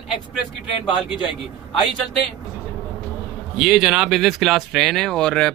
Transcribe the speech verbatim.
Express की train बहाल की जाएगी। आइए चलते हैं। ये जनाब बिजनेस क्लास ट्रेन है और